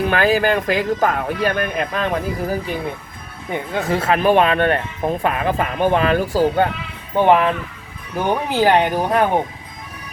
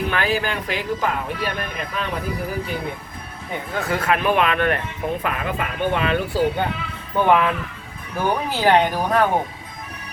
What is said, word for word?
ไหมแม่งเฟกหรือเปล่าไอ้เหี้ยแม่งแอบอ้างวันนี้คือเรื่องจริงเนี่ยนี่ก็คือคันเมื่อวานนั่นแหละของฝาก็ฝาเมื่อวานลูกสูบก็เมื่อวานดูไม่มีอะไรดูห้าหก